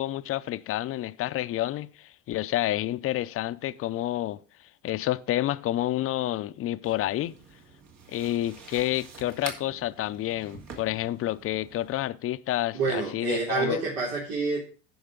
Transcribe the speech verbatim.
mucho africano en estas regiones y o sea, es interesante cómo esos temas, como uno ni por ahí. Y qué, qué otra cosa también, por ejemplo, que, que otros artistas Bueno, así de eh, algo pop, que pasa aquí